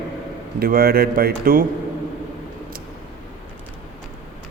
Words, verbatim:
divided by two